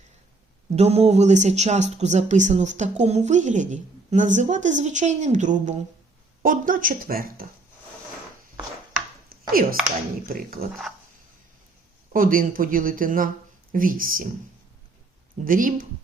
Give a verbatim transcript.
Домовилися частку, записану в такому вигляді, називати звичайним дробом. Одна четверта. І останній приклад. один поділити на вісім. Дріб